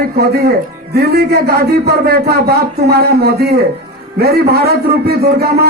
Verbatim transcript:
खोदी है, दिल्ली के गादी पर बैठा बाप तुम्हारा मोदी है। मेरी भारत रूपी दुर्गा माँ